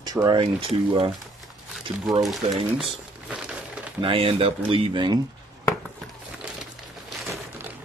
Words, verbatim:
trying to uh, to grow things, and I end up leaving.